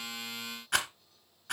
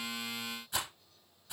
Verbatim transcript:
(no speech)